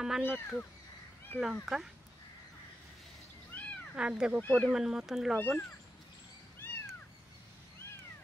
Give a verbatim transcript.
সামান্য টুক লঙ্কা আর দেব পরিমাণ মতন লবণ।